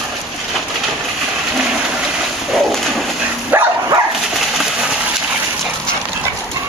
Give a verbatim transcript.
(no speech)